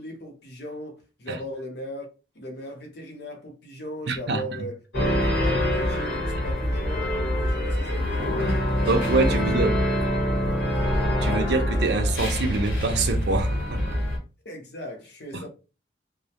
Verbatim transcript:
pour pigeons, je vais avoir le meilleur, le meilleur vétérinaire pour pigeons, je vais avoir euh, donc ouais, tu veux, tu veux dire que t'es insensible mais pas à ce point. Exact, je suis insensible.